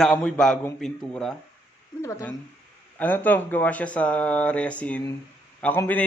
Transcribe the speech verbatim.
Naamoy bagong pintura. Ano ba to? Yan. Ano to? Gawa siya sa resin. Akong binili